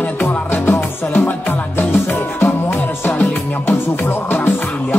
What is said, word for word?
Toda la retro se le falta la grises. Las mujeres se alinean por su flow Brasilia.